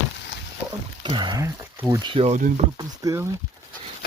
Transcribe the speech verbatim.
Так, тут ще один пропустили.